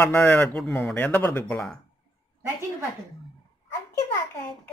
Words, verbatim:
எனக்கு கூட்டிட்டு போக மாட்டேன். எந்த படத்துக்கு போலாம்?